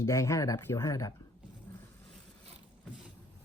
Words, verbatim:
แดงห้าระดับเขียวห้าระดับ